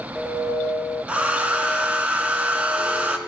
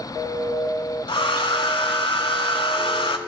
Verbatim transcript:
(no speech)